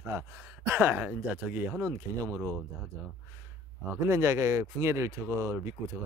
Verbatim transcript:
다 이제 저기 하는 개념으로 이제 하죠. 어, 근데 이제 그 궁예를 저걸 믿고 저걸